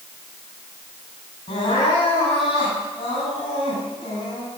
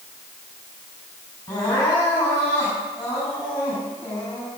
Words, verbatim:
(no speech)